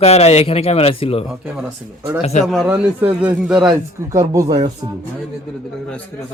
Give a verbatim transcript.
cooker আর এখানে camera ছিল camera ছিল এটা ক্যামেরা নিচে যে রাইস কুকার বোঝাই আছিল